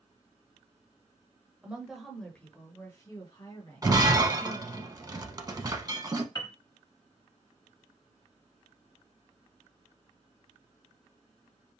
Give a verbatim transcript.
Among the humbler people were a few of higher rank.